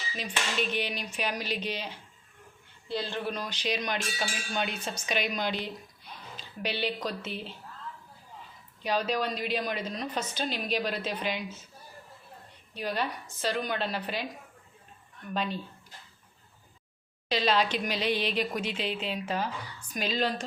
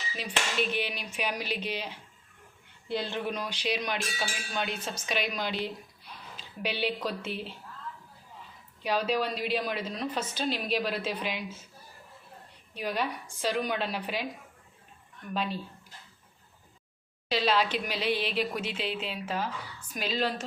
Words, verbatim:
ನಿಮ್ಮ ಫ್ರೆಂಡಿಗೆ, ನಿಮ್ಮ ಫ್ಯಾಮಿಲಿಗೆ ಎಲ್ರಿಗೂ ಶೇರ್ ಮಾಡಿ, ಕಮೆಂಟ್ ಮಾಡಿ, ಸಬ್ಸ್ಕ್ರೈಬ್ ಮಾಡಿ, ಬೆಲ್ಲಿಗೆ ಕೊತ್ತಿ. ಯಾವುದೇ ಒಂದು ವಿಡಿಯೋ ಮಾಡಿದ್ರೂ ಫಸ್ಟು ನಿಮಗೆ ಬರುತ್ತೆ ಫ್ರೆಂಡ್ಸ್. ಇವಾಗ ಸರ್ವ್ ಮಾಡೋಣ ಫ್ರೆಂಡ್, ಬನ್ನಿ. ಎಲ್ಲ ಹಾಕಿದ ಮೇಲೆ ಹೇಗೆ ಕುದೀತೈತೆ ಅಂತ ಸ್ಮೆಲ್ ಅಂತೂ